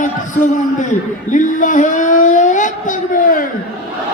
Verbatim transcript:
Slogan দেয় লিল্লাহে তাকবীর।